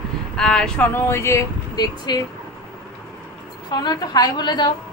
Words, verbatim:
আর শোনো ওই যে দেখছে, শোনো একটু হাই বলে দাও।